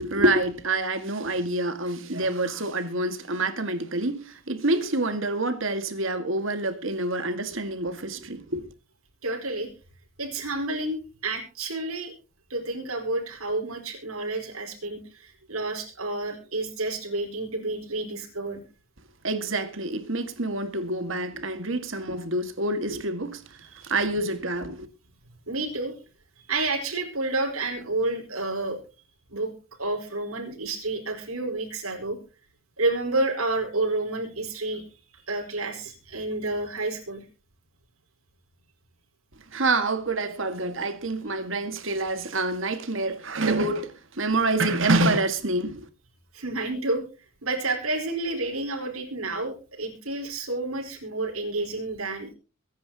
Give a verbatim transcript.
Right, I had no idea um, they were so advanced uh, mathematically. It makes you wonder what else we have overlooked in our understanding of history. Totally. It's humbling actually to think about how much knowledge has been lost or is just waiting to be rediscovered. Exactly, it makes me want to go back and read some of those old history books I used to have. Me too. I actually pulled out an old uh, book of Roman history a few weeks ago. Remember our, our Roman history uh, class in the high school? Huh, how could I forget? I think my brain still has a nightmare about memorizing emperor's name. Mine too. But surprisingly, reading about it now, it feels so much more engaging than